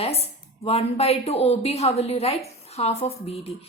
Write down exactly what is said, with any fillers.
as one by two O B, how will you write? Half of B D.